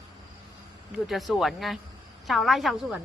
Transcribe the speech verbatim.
อยู่แต่สวนไงชาวไร่ชาวสวน